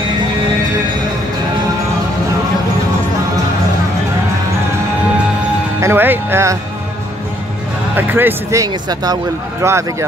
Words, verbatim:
Anyway, uh, a crazy thing is that I will drive again.